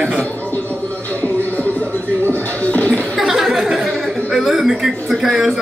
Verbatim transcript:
Hey, listen to K S